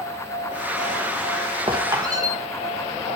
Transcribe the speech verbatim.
(no speech)